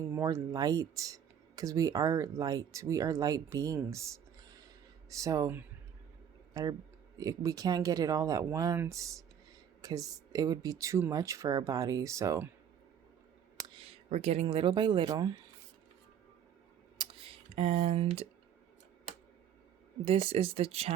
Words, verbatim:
more light, because we are light. We are light beings. So our, we can't get it all at once, because it would be too much for our body. So we're getting little by little. And this is the channel.